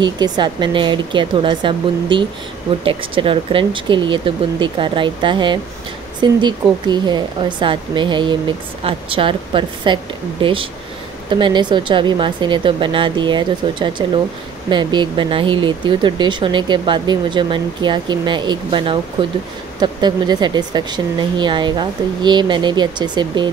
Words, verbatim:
के साथ मैंने ऐड किया थोड़ा सा बूंदी, वो टेक्सचर और क्रंच के लिए। तो बूंदी का रायता है, सिंधी कोकी है और साथ में है ये मिक्स अचार। Perfect dish. तो मैंने सोचा अभी मासी ने तो बना दिया है तो सोचा चलो मैं भी एक बना ही लेती हूँ। तो डिश होने के बाद भी मुझे मन किया कि मैं एक बनाऊँ खुद, तब तक मुझे सेटिस्फेक्शन नहीं आएगा। तो ये मैंने भी अच्छे से बेल